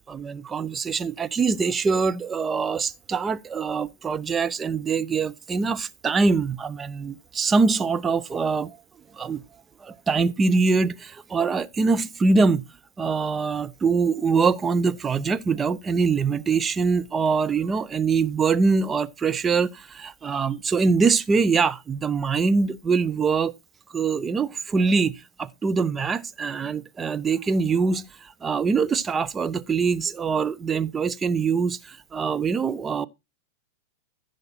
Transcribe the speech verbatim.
I mean, conversation. At least they should uh, start uh, projects and they give enough time. I mean, some sort of uh, um, time period or uh, enough freedom uh, to work on the project without any limitation or you know any burden or pressure. Um, so in this way, yeah, the mind will work uh, you know fully up to the max, and uh, they can use uh, you know the staff or the colleagues or the employees can use uh, you know uh,